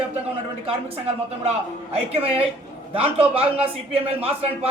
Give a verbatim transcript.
వ్యాప్తంగా ఉన్నటువంటి కార్మిక సంఘాలు మొత్తం కూడా ఐక్యమయ్యాయి. దాంట్లో భాగంగా సిపిఎంఎల్ మాస్టర్ అండ్